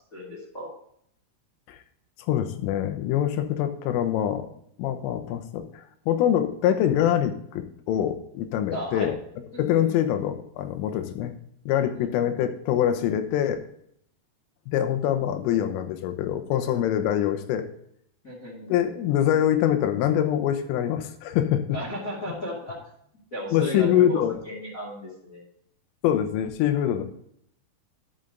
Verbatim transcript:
ですか？そうですね。洋食だったら、まあ、まあまあ、パスタ。ほとんど、大体ガーリックを炒めあ、はて、い。ペペロンチーノの、あの元ですね。ガーリック炒めて、唐辛子入れて、で、本当はまあ、ブイヨンなんでしょうけど、コンソメで代用して、うんうんうん。で、具材を炒めたら何でも美味しくなります。でもまあ、それシーがおフード、酒に合うんですね。そうですね。シーフード